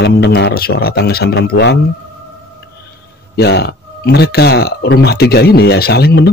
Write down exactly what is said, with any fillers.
mendengar suara tangisan perempuan. Ya, mereka rumah tiga ini ya saling mendengar.